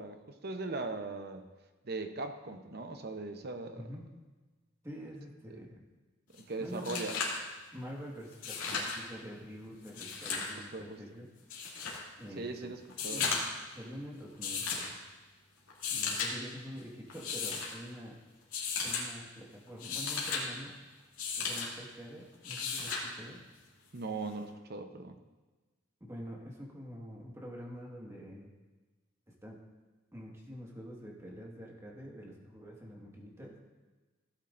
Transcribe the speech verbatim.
justo es de la de Capcom, ¿no? O sea, de esa Ujú. Sí, es este, este. que Bueno, desarrolla Marvel versus Capcom, así de reboot de la historia de juegos. juegos. Sí, Eh, sí, lo he escuchado. sí, salió en el dos mil. No sé si es muy viejito, pero hay una, hay una plataforma, bueno, un programa que se llama Hypere, no sé si lo escucharon. No, no lo he escuchado, perdón. Bueno, es un, como un programa donde están muchísimos juegos de peleas de arcade de los que jugabas en las maquinitas.